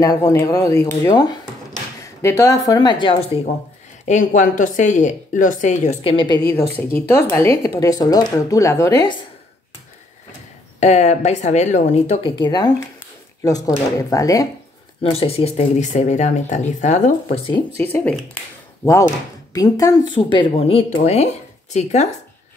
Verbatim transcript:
algo negro, digo yo. De todas formas, ya os digo, en cuanto selle los sellos, que me he pedido sellitos, ¿vale? Que por eso los rotuladores, eh, vais a ver lo bonito que quedan los colores, ¿vale? No sé si este gris se verá metalizado. Pues sí, sí se ve. ¡Wow! Pintan súper bonito, ¿eh, chicas?